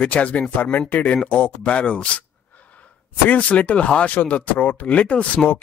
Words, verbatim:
which has been fermented in oak barrels. Feels little harsh on the throat, little smoky.